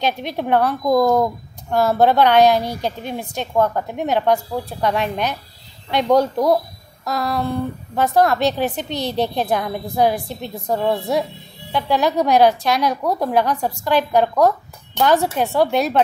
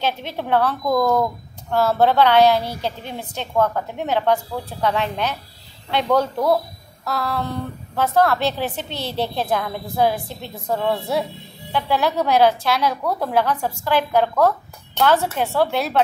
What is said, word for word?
कैसे तुम लोगों को बराबर आया नहीं, कैसे भी मिस्टेक हुआ कहते भी मेरे पास पूछ कमेंट में मैं बोल तो बस। तो अब एक रेसिपी देखे जा हमें दूसरा रेसिपी दूसरा रोज़। तब तक मेरा चैनल को तुम लोग सब्सक्राइब कर को बाजू कैसो बेल